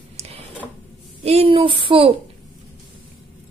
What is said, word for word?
Il nous faut